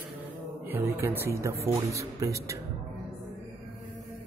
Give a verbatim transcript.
Here we can see the four is placed.